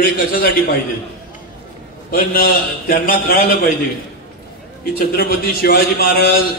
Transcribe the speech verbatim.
कशासाठी पाहिजे, पण त्यांना कळालं पाहिजे की छत्रपती शिवाजी महाराज